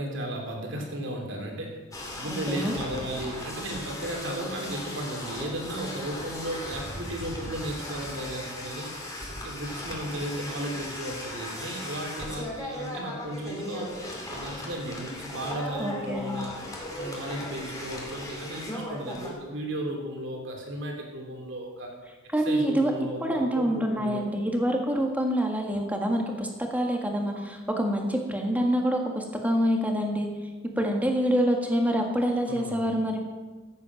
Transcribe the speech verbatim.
చాలా బద్ధకస్తంగా ఉంటారు. అంటే ముందెళ్ళి చదవాలి అంటే నేను పెద్దగా చదవడానికి ఇష్టపడను. ఏదన్నా ఒక రూపంలో యాక్టివిటీ రూపంలో నేర్చుకోవడం కానీ బుక్స్ మనం ఏదైతే నాలెడ్జ్ వస్తుంది ఇలాంటి అంటే నాకు కొంచెం నచ్చదండి. బాగా నాలెడ్జ్ పెంచుకోవచ్చు అది ఇష్టపడదు. వీడియో రూపంలో ఒక సినిమాటిక్ రూపంలో ఒక కానీ ఎక్సర్సైజ్ ఇది రూపంలో ఒక ఇప్పుడంటే ఉంటున్నాయండి. ఇదివరకు రూపంలో అలా లేవు కదా! మనకి పుస్తకాలే కదా! మ ఒక మంచి ఫ్రెండ్ అన్నా కూడా ఒక పుస్తకమే కదండీ! ఇప్పుడంటే వీడియోలొచ్చినాయి. మరి అప్పుడెలా చేసేవారు మరి?